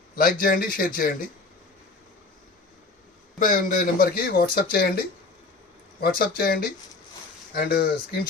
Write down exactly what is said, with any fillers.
Like చేయండి, share చేయండి. ఉండే నెంబర్కి వాట్సాప్ చేయండి వాట్సాప్ చేయండి అండ్ స్క్రీన్